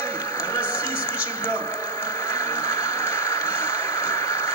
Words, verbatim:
Российский чемпион.